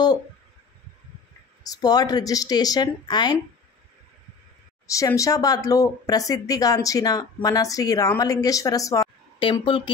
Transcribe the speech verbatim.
spot registration and శంషాబాద్లో ప్రసిద్ధిగాంచిన మన శ్రీ రామలింగేశ్వర స్వామి టెంపుల్కి